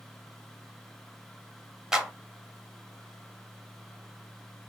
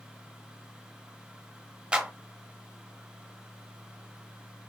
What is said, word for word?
(no speech)